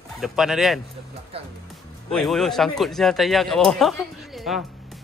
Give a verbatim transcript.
Depan ada kan? Belakang. Oi, oi, oi, sangkut sial tayar kat bawah. Ha.